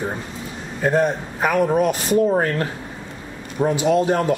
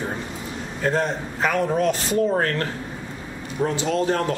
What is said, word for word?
And that Allen Roth flooring runs all down the